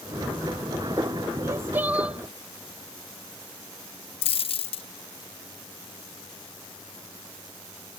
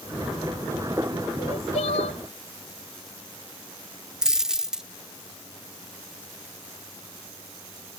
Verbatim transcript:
(no speech)